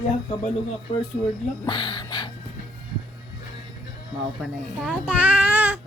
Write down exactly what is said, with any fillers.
Ya, kabalo nga first word lang. Mama. Mao pa na eh. Dada.